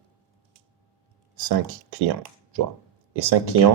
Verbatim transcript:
cinq clients, tu vois. Et cinq clients,